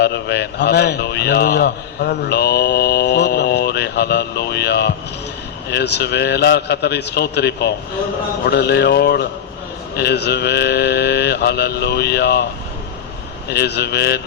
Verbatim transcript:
Amen. Hallelujah. Glory. Hallelujah. இயேசுவே எல்லாரும் கர்த்தரை ஸ்தோத்திரிப்போம் விடுதலையோடு. இயேசுவே ஹல்லேலூயா. இயேசுவே